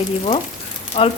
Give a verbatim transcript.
দিব অল্প